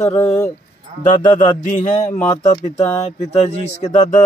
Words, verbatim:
sir दादा दादी हैं, माता पिता हैं, पिताजी इसके दादा